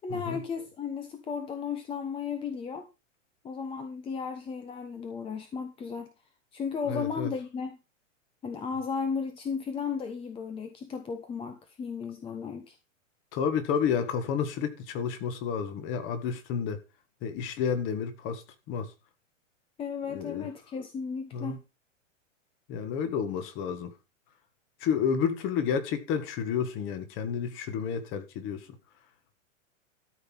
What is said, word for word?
Hı Hani hı. herkes hani spordan hoşlanmayabiliyor. O zaman diğer şeylerle de uğraşmak güzel. Çünkü o Evet, zaman da evet. yine hani Alzheimer için filan da iyi böyle kitap okumak, film izlemek. Tabii tabii ya, kafanın sürekli çalışması lazım. E, adı üstünde. E, işleyen demir pas tutmaz. Evet E, evet kesinlikle. ha, yani öyle olması lazım. Çünkü öbür türlü gerçekten çürüyorsun yani. Kendini çürümeye terk ediyorsun.